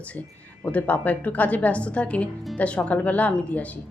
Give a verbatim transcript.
ওদের পাপা একটু কাজে ব্যস্ত থাকে, তাই সকালবেলা আমি দিয়ে আসি।